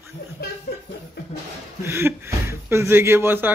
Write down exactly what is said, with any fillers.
Sige, boss.